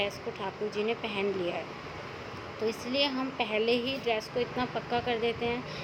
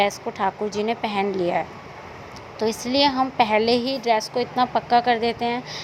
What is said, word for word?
dress को ठाकुर जी ने पहन लिया है, तो इसलिए हम पहले ही ड्रेस को इतना पक्का कर देते हैं